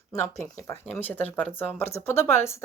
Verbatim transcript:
No, pięknie pachnie. Mi się też bardzo, bardzo podoba, ale